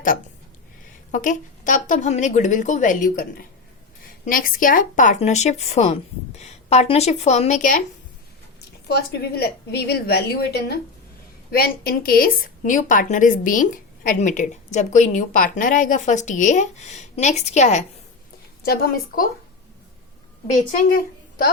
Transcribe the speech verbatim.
तब। ओके, तब तब हमने गुडविल को वैल्यू करना है। नेक्स्ट क्या है, पार्टनरशिप फर्म। पार्टनरशिप फर्म में क्या है, first we will we will value it in when in case new partner is being admitted. जब कोई न्यू पार्टनर आएगा, फर्स्ट ये है। नेक्स्ट क्या है, जब हम इसको बेचेंगे